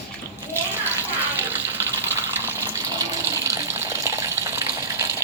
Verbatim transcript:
(no speech)